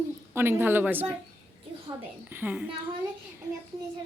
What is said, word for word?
অনেক ভালোবাসবে। হ্যাঁ।